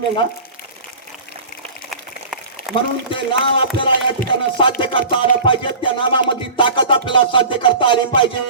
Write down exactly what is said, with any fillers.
म्हणून ते नाव आपल्याला या ठिकाणी साध्य करता आलं पाहिजे, त्या नामामध्ये ताकद आपल्याला साध्य करता आली पाहिजे.